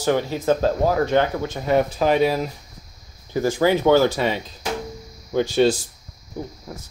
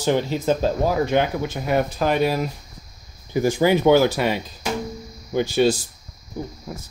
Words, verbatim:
So it heats up that water jacket, which I have tied in to this range boiler tank, which is, ooh, that's